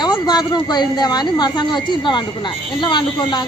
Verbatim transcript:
Bathroom పోయిందేమో అని మరసంగా వచ్చి ఇంట్లో వండుకున్నా. ఇంట్లో వండుకున్నాక